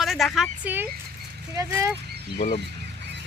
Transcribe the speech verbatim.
আমাদের দেখাচ্ছি, ঠিক আছে? বলো।